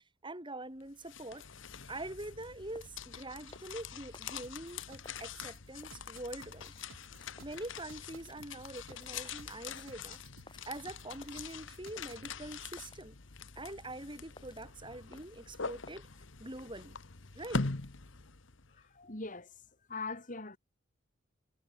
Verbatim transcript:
and government support, Ayurveda is gradually ga- gaining uh, acceptance worldwide. Many countries are now recognizing Ayurveda as a complementary medical system, and Ayurvedic products are being exported globally. Right? Yes, as you have